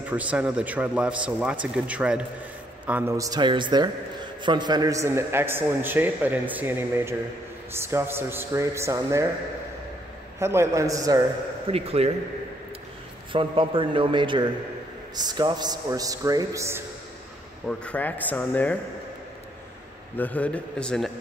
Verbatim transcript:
percent of the tread left, so lots of good tread on those tires there. Front fender's in excellent shape. I didn't see any major scuffs or scrapes on there. Headlight lenses are pretty clear. Front bumper, no major scuffs or scrapes or cracks on there. The hood is in